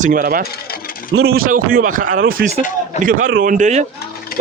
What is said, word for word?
ibarabara n'uruhusha rwo kuyubaka ararufise niko karurondeye